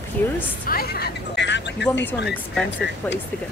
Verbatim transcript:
Pierced? You want me to an expensive place to get